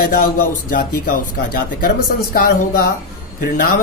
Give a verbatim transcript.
पैदा हुआ उस जाति का उसका जाति कर्म संस्कार होगा, फिर नाम